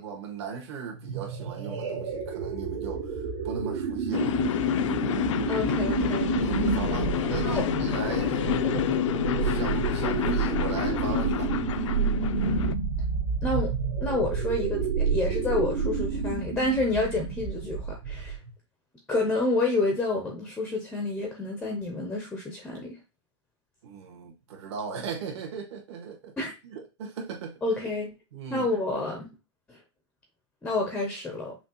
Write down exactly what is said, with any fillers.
我们男士比较喜欢用的东西，可能你们就不那么熟悉了。OK OK。好了，那你来想想主意，我来帮帮你。那我那我说一个也是在我舒适圈里，但是你要警惕这句话。可能我以为在我们的舒适圈里，也可能在你们的舒适圈里。嗯，不知道哎。OK，嗯、那我，那我开始了。